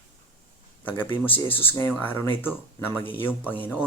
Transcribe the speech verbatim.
Tanggapin mo si Jesus ngayong araw na ito na maging iyong Panginoon